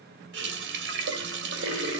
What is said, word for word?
(no speech)